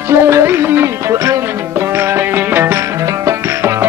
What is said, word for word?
(no speech)